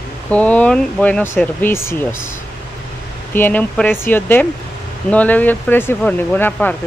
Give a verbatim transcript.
con buenos servicios. Tiene un precio de... No le vi el precio por ninguna parte.